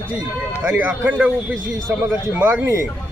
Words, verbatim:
आणि अखंड ओबीसी समाजाची मागणी आहे